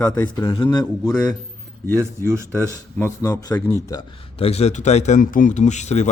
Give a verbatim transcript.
tej sprężyny u góry jest już też mocno przegnita. Także tutaj ten punkt musi sobie